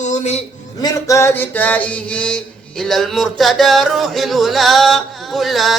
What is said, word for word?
من قاد تائه إلى المرتدى روح الولا كل